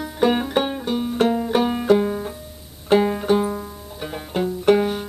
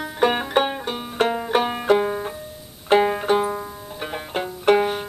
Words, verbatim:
(no speech)